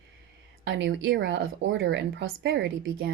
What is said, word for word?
A new era of order and prosperity began.